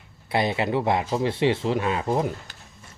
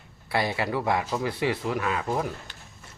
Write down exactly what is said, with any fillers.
ไก่กันดูบาทผมไปซื้อศูนย์หาพุ่น